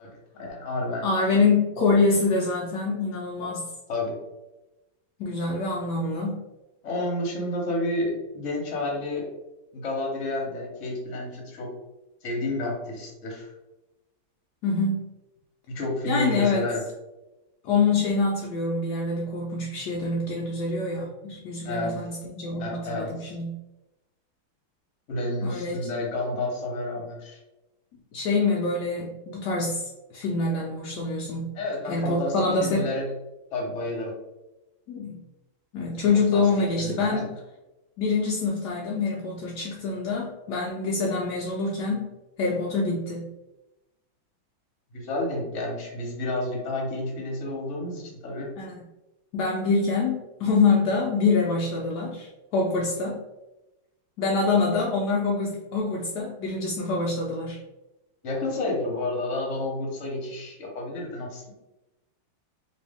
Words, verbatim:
Tabii. Yani Arwen. Arwen'in kolyesi de zaten inanılmaz Tabii. güzel ve anlamlı. Onun dışında tabii genç hali Galadriel'de Kate Blanchett çok sevdiğim bir aktristir. Hı hı. Birçok filmi Yani mesela evet. Onun şeyini hatırlıyorum, bir yerde de korkunç bir şeye dönüp geri düzeliyor ya. Yüzüklerin evet, Efendisi deyince onu evet, hatırladım evet. şimdi. Kulenin Öyle üstünde Gandalf'la beraber. şey mi, böyle bu tarz filmlerden mi hoşlanıyorsun? Evet, ben Yani korku fantastik falan da sev... filmlere tabii bayılırım. Evet, çocukluğum onunla Fantastik geçti. filmler. Ben birinci sınıftaydım Harry Potter çıktığında. Ben liseden mezun olurken Harry Potter bitti. Güzel denk gelmiş. Biz birazcık daha genç bir nesil olduğumuz için tabii. Evet. Ben birken onlar da bire başladılar Hogwarts'ta. Ben Adana'da, onlar Hogwarts- Hogwarts'ta birinci sınıfa başladılar. Yakın sayılır bu arada. Adana'dan Hogwarts'a geçiş yapabilirdin aslında.